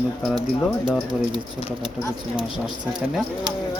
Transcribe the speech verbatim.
তারা দিল, দেওয়ার পরে যে ছোটোখাটো কিছু মাছ আসছে এখানে